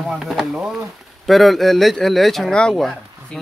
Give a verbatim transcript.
Vamos a hacer el lodo. Pero le, le echan agua.